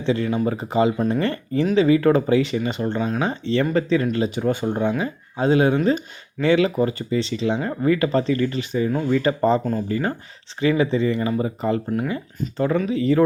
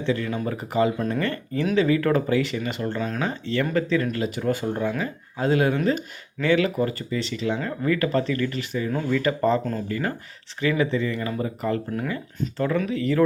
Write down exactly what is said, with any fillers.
தெரிய நம்பருக்கு கால் பண்ணுங்கள். இந்த வீட்டோட ப்ரைஸ் என்ன சொல்கிறாங்கன்னா எண்பத்தி ரெண்டு லட்ச ரூபா சொல்கிறாங்க. அதிலிருந்து நேரில் குறைச்சி பேசிக்கலாங்க. வீட்டை பார்த்து டீட்டெயில்ஸ் தெரியணும், வீட்டை பார்க்கணும் அப்படின்னா ஸ்க்ரீனில் தெரியுங்க நம்பருக்கு கால் பண்ணுங்கள். தொடர்ந்து ஈரோடு